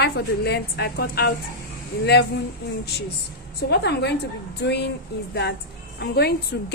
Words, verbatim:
For the length, I cut out eleven inches. So what I'm going to be doing is that I'm going to